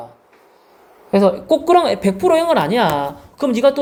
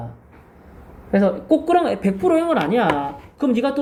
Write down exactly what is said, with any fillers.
그래서 꼭 그런 백 퍼센트 행운 아니야. 그럼 네가 또